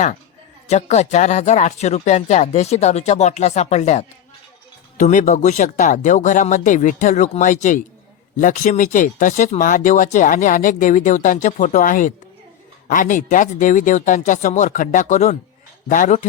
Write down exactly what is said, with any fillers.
चक्क चार हजार आठशे रुपयांच्या देशी दारूच्या बॉटला सापडल्यात. तुम्ही बघू शकता देवघरामध्ये विठ्ठल रुक्माईचे, लक्ष्मीचे तसेच महादेवाचे आणि अनेक देवी देवतांचे फोटो आहेत आणि त्याच देवी देवतांच्या समोर खड्डा करून दारू